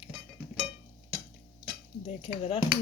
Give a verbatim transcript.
देखें ज़रा